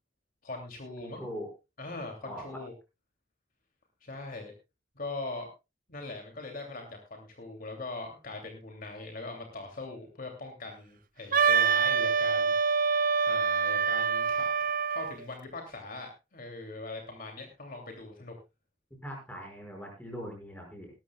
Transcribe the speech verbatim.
คอนชูมั้งครูอ่าคอนชู อ๋อคอนใช่ก็นั่นแหละมันก็เลยได้พลังจากคอนชูแล้วก็กลายเป็นมูนไนท์แล้วก็เอามาต่อสู้เพื่อป้องกันไอ้ตัวร้ายอย่างการอ่าอย่างการเข้าเข้าถึงวันพิพากษาเอออะไรประมาณเนี้ยต้องลองไปดูสนุกพิพากษายังไงแบบวันที่โลกนี้เหรอพี่